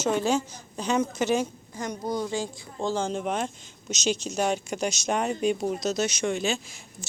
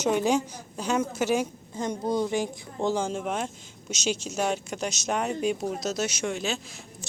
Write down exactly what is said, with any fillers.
Şöyle hem krem hem bu renk olanı var. Bu şekilde arkadaşlar ve burada da şöyle